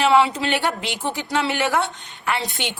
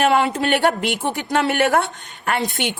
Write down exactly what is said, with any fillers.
amount मिलेगा, B को कितना मिलेगा एंड सी